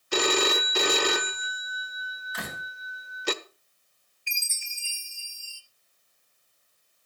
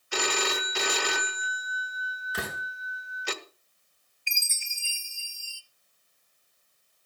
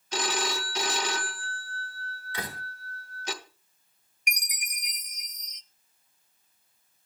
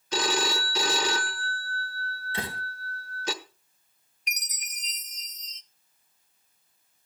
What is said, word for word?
(no speech)